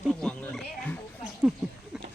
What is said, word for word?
ต้องห่วงเลย